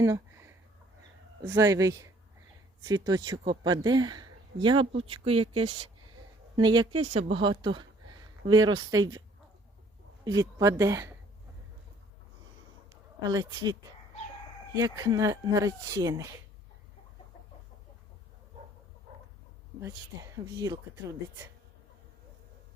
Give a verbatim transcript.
Зайвий цвіточок опаде, яблучко якесь, не якесь, а багато виросте й відпаде. Але цвіт, як на наречених. Бачите, бджілка трудиться.